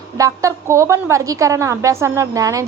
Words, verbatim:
doctor కోబన్ వర్గీకరణ అభ్యాసంలో జ్ఞానేంద్రియ